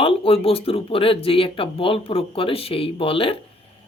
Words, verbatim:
বল ওই বস্তুর উপরে যে একটা বল প্রয়োগ করে সেই বলের